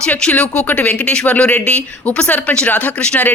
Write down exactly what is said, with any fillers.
అధ్యక్షులు కూకటి వెంకటేశ్వర్లు రెడ్డి, ఉప సర్పంచ్ రాధాకృష్ణారెడ్డి